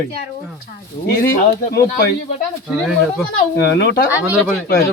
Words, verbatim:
ఇది ముప్పై నూట వంద రూపాయలు